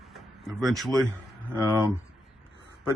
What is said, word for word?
eventually. Um,